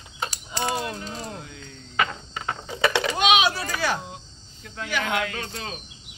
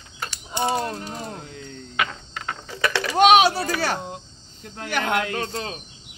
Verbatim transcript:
oh no, वाह दो ठीक है, कितना यार दो दो